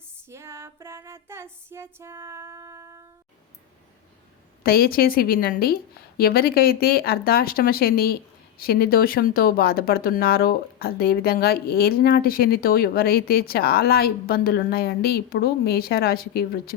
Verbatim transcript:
దయచేసి వినండి. ఎవరికైతే అర్ధాష్టమ శని శని దోషంతో బాధపడుతున్నారో, అదేవిధంగా ఏలినాటి శనితో ఎవరైతే చాలా ఇబ్బందులు ఉన్నాయండి, ఇప్పుడు మేషరాశికి వృశ్చిక